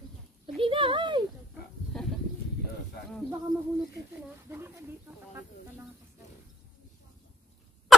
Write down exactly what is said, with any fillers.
Pagida, ay! Baka mahulog ka na. Dali ka dito, kapatid ka lang ako sa...